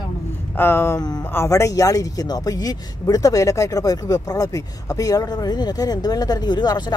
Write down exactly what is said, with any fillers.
അവിടെ ഇയാൾ ഇരിക്കുന്നു. അപ്പോൾ ഈ ഇവിടുത്തെ വേലക്കാരിക്കിടെ പോയി വെപ്രാളപ്പോയി. അപ്പോൾ ഇയാളോട് പറഞ്ഞു, നിനക്ക് എന്ത് വേണം തരുന്നത്, ഒരു കർശന